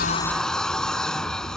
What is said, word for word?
(no speech)